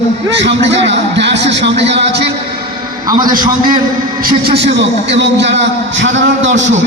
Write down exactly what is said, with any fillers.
সামনে যারা ডায়াসের সামনে যারা আছেন আমাদের সঙ্গের স্বেচ্ছাসেবক এবং যারা সাধারণ দর্শক